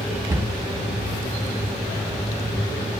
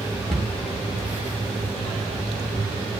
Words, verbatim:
(no speech)